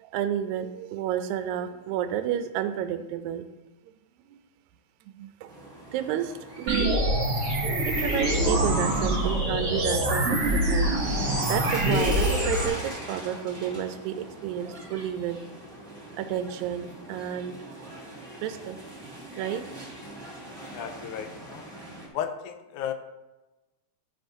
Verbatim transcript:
uneven walls are rough, water is unpredictable. They must be, it reminds people that something can't be rushed or simplified. That requirement of presence is powerful. They must be experienced fully with attention and respect, right? Yeah, you're right. You know, one thing uh,